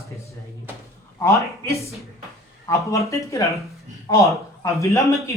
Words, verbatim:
कैसे जाएगी। और इस अपवर्तित किरण और अविलंब की